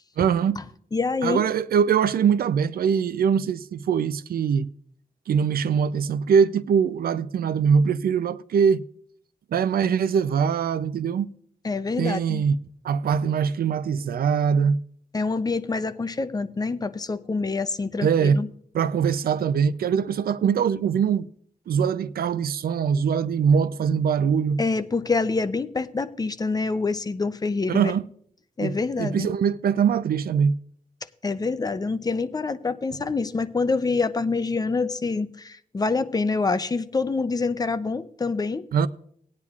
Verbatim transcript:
Aham. E aí, Agora, eu, eu acho ele muito aberto. Aí eu não sei se foi isso que, que não me chamou a atenção. Porque, tipo, lá de Tio Nada mesmo, eu prefiro lá porque lá é mais reservado, entendeu? é verdade. Tem a parte mais climatizada. É um ambiente mais aconchegante, né? Para a pessoa comer assim, É, tranquilo. para conversar também. Porque às vezes a pessoa tá comendo, tá ouvindo um zoada de carro de som, zoada de moto fazendo barulho. É, porque ali é bem perto da pista, né? O, esse Dom Ferreira, né? Aham. E, É e verdade. principalmente perto da matriz também. É verdade. Eu não tinha nem parado para pensar nisso. Mas quando eu vi a parmegiana, eu disse, vale a pena, eu acho. E todo mundo dizendo que era bom também. Hã?